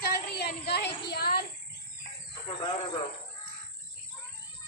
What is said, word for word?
चल रही है निगाहें की यार।